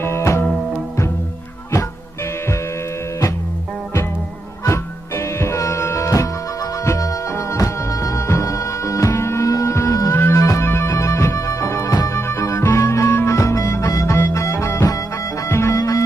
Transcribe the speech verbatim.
(no speech)